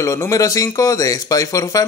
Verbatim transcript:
Lo número cinco de Spy for Family.